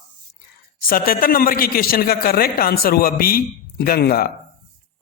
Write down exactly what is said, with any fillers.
सतहत्तर नंबर की क्वेश्चन का करेक्ट आंसर हुआ बी, गंगा।